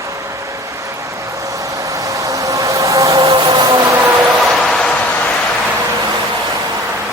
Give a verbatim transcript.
(no speech)